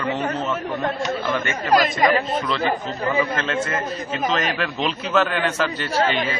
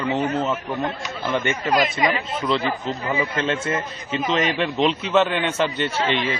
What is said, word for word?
মুমু আক্রমণ আমরা দেখতে পাচ্ছিলাম। সুরজিৎ খুব ভালো খেলেছে, কিন্তু এদের গোলকিপার রেনেসার যে এই